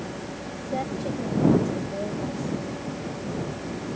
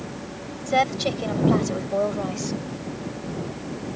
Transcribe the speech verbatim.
Serve the chicken on a platter with boiled rice.